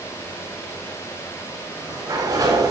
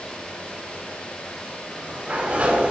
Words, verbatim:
(no speech)